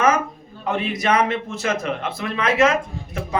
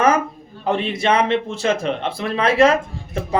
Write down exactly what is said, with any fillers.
और एग्जाम में पूछा था। अब समझ में आएगा तो